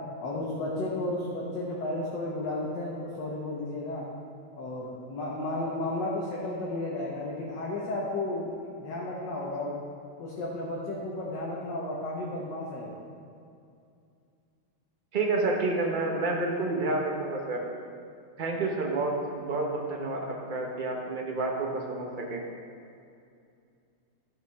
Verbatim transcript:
और उस बच्चे को उस बच्चे के पेरेंट्स को भी बुला लेते हैं, तो सॉरी बोल दीजिएगा और मा, मा, मामला भी सेटल कर लिया जाएगा। लेकिन आगे से आपको ध्यान रखना होगा, उसके अपने बच्चे के ऊपर ध्यान रखना होगा, काफ़ी बदमाश है। ठीक है सर, ठीक है, मैं मैं बिल्कुल ध्यान रखूंगा सर। थैंक यू सर, बहुत बहुत बहुत धन्यवाद आपका कि आप मेरी बातों को समझ सके।